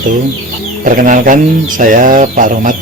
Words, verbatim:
Perkenalkan, saya Pak Rohmat